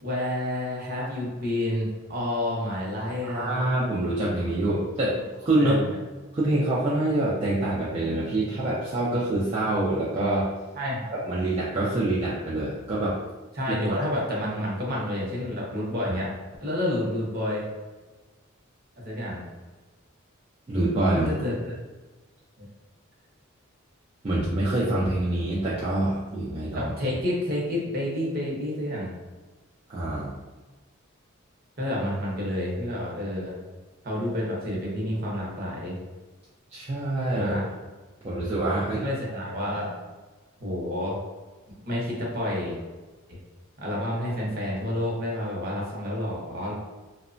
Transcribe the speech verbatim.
Where have you been all my อา life? ผมรู้จักเพลงนี้อยู่ แต่คือเนาะ คือเพลงเขาค่อนข้างที่จะแบบแตกต่างกันไปเลยนะพี่ ถ้าแบบเศร้าก็คือเศร้า แล้วก็ใช่ แบบมันรีแลกซ์ก็คือรีแลกซ์ไปเลย ก็แบบใช่ หรือว่าถ้าแบบจะมัน ๆ ก็มันเลย อย่างเช่น แบบ Rude Boy อย่างเงี้ย เออ Rude Boy อะไรสักอย่าง Rude Boy เหรอ? เหมือนจะไม่เคยฟังเพลงนี้ แต่ก็ยังไงแบต่อ? บ Take it Take it baby baby สักอย่าง อา ก็แบบมัน ๆ ไปเลย ที่แบบ เออ เขาดูเป็นแบบศิลปินที่มีความหลากหลาย ใช่ ใช่ไหม? ผมรู้สึกว่า เฮ้ย ก็เลยเสนอว่า โอ้โฮ ไม่คิดจะปล่อย อัลบัมให้แฟน ๆ ทั่วโลกได้มาแบบว่ารับฟังแล้วเหรอ?